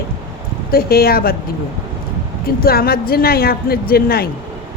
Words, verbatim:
তো হে আবার দিব, কিন্তু আমার যে নাই আপনার যে নাই।